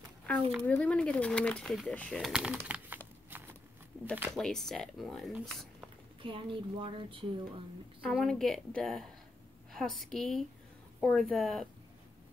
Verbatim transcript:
I really want to get a limited edition. The playset ones. Okay, I need water to... Um, I want to get the Husky or the